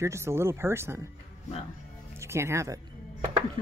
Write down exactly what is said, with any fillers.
You're just a little person. Well, you can't have it.